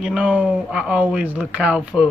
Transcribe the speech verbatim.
You know, I always look out for